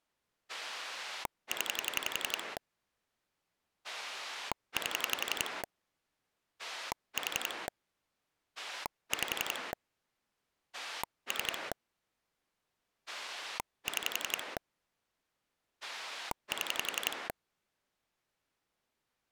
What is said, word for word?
(no speech)